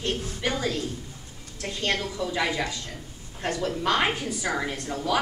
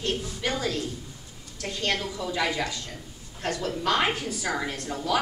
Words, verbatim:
capability to handle co-digestion. Because what my concern is, and a lot